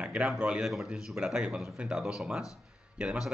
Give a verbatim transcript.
gran probabilidad de convertirse en superataque cuando se enfrenta a dos o más. Y además